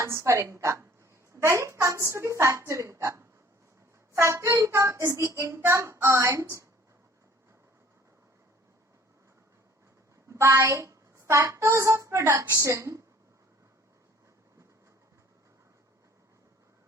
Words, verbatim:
transfer income. When it comes to the factor income, factor income is the income earned by factors of production